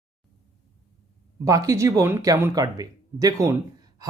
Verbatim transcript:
বাকি জীবন কেমন কাটবে? দেখুন,